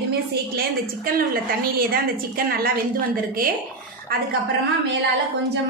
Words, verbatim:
எதுவுமே சேர்க்கல. இந்த சிக்கனில் உள்ள தண்ணியிலே தான் இந்த சிக்கன் நல்லா வெந்து வந்திருக்கு. அதுக்கப்புறமா மேலால் கொஞ்சம்